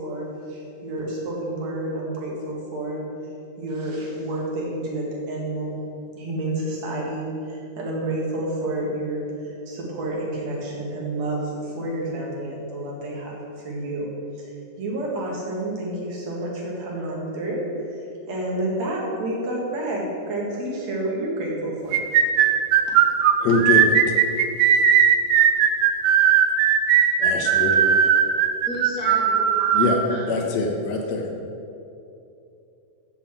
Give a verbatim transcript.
for your spoken word. I'm grateful for your work that you do at the Edmond Humane Society. And I'm grateful for your support and connection and love for your family and the love they have for you. You are awesome. Thank you so much for coming on through. And with that, we've got Greg. Greg, please share what you're grateful for. Who did it? Ashley. Who started? Yeah, that's it, right there.